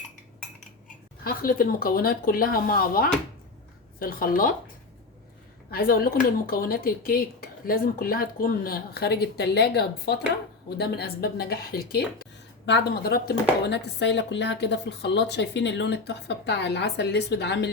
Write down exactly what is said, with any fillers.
هخلط المكونات كلها مع بعض في الخلاط. عايزه اقول لكم ان المكونات الكيك لازم كلها تكون خارج التلاجة بفتره، وده من اسباب نجاح الكيك. بعد ما ضربت المكونات السايله كلها كده في الخلاط، شايفين اللون التحفه بتاع العسل الاسود عامل